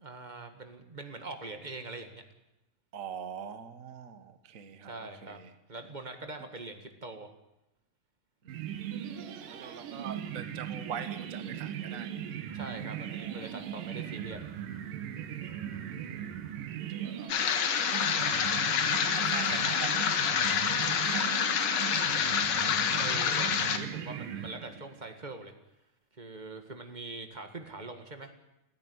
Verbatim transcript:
อ่าเป็นเป็นเหมือนออกเหรียญเองอะไรอย่างเงี้ยอ๋อโอเคครัใช่บโอเคครับแล้วโบนัสก็ได้มาเป็นเหรียญคริปโตอืมแล้วเราก็จะโฮไว้หรือจะเอาไปขายก็ได้ใช่ครับอันนี้บริษัทเขาไม่ได้ซีเรียสราคาแข่งขันกันอยู่แล้วนะครับในช่วงนี้เอออันนี้ผมว่ามันมันแล้วแต่ช่วงไซเคิลเลยคือคือมันมีขาขึ้นขาลงใช่ไหม